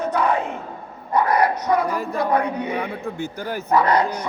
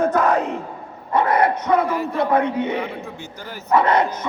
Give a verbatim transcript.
চাই অনেক ষড়যন্ত্র পাড়ি দিয়ে অনেক